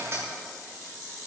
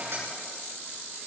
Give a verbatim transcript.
(no speech)